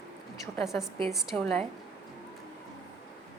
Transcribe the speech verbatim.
छोटासा स्पेस ठेवला आहे.